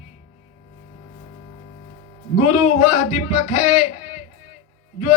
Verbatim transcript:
गुरु वह दीपक है